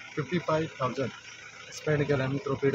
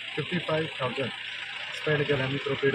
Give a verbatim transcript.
fifty five thousand spend केल्या मित्रो